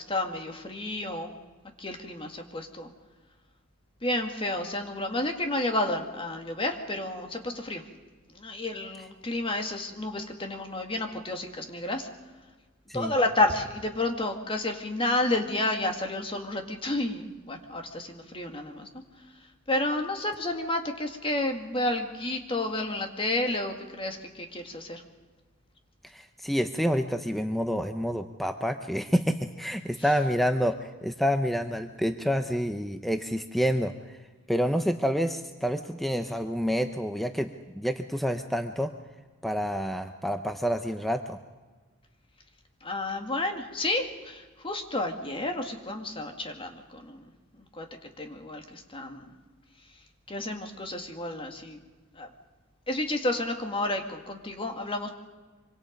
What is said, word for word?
Estaba medio frío. Aquí el clima se ha puesto bien feo, se ha nublado. Más bien que no ha llegado a, a llover, pero se ha puesto frío. Y el clima, esas nubes que tenemos bien apoteósicas, negras, sí, toda la tarde. Y de pronto, casi al final del día, ya salió el sol un ratito y bueno, ahora está haciendo frío nada más, ¿no? Pero no sé, pues anímate, que es que ve algo, ve algo en la tele o que crees que, que quieres hacer. Sí, estoy ahorita así en modo, en modo papa, que estaba mirando, estaba mirando al techo así existiendo. Pero no sé, tal vez, tal vez tú tienes algún método, ya que, ya que tú sabes tanto para, para pasar así el rato. Ah, bueno, sí, justo ayer o sí cuando estaba charlando con un, un cuate que tengo igual que está, que hacemos cosas igual así. ah, Es bien chistoso, ¿no? Como ahora y con- contigo hablamos